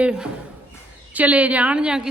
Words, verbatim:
ਚਲੇ ਜਾਣ ਜਾਂ